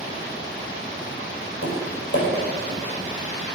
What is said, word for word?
(no speech)